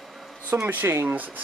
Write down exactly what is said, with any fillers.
Some machines